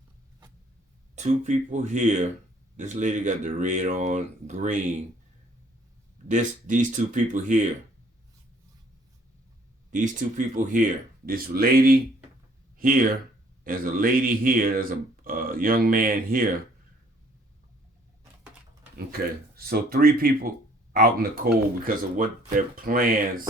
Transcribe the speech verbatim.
Two people here. This lady got the red on, green. This, these two people here. These two people here. This lady here. There's a lady here. There's a, a young man here. Okay. So three people out in the cold because of what their plans